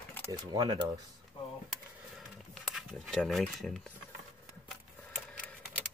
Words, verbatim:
It's one of those. Oh. The Generations.